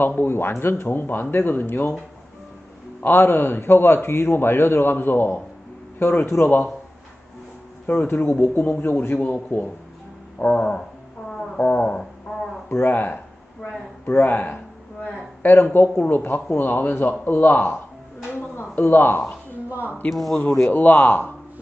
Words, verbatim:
방법이 완전 정반대거든요. R은 혀가 뒤로 말려 들어가면서 혀를 들어봐. 혀를 들고 목구멍 쪽으로 집어넣고 R, R, breath, breath. L은 거꾸로 밖으로 나오면서 으라, 으라. 이 부분 소리 으라.